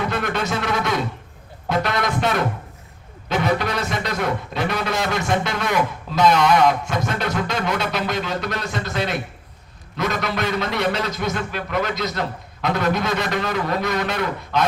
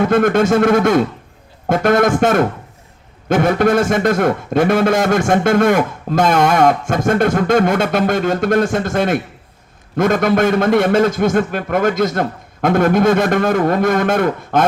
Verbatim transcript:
Tension తిరుగుద్ది, కొత్త వాళ్ళు వస్తారు. రేపు హెల్త్ వెల్నెస్ సెంటర్స్ రెండు వందల యాభై సెంటర్ను మా సబ్ సెంటర్స్ ఉంటే నూట తొంభై ఐదు హెల్త్ వెల్నెస్ సెంటర్స్ అయినాయి. నూట తొంభై ఐదు మంది ఎమ్మెల్యేస్ ఫీజు మేము ప్రొవైడ్ చేసినాం. అందులో ఎంబీబీఎస్ డాక్టర్ ఉన్నారు, హోమియో ఉన్నారు.